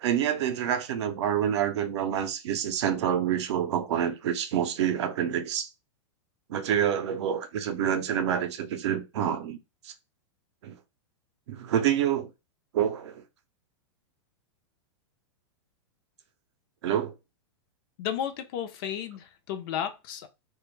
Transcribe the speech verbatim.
And yet the introduction of urban urban romance is a central visual component which mostly appendix material in the book is a brilliant cinematic certificate. Um, continue. Oh, hello? The multiple fade to blacks